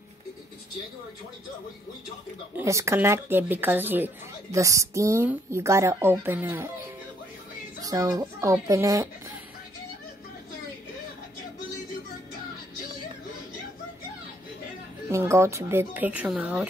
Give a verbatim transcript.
It's January twenty-third. What are you, what are you talking about? What it's connected because you, the Steam, you gotta open it. So open it. And go to big picture mode.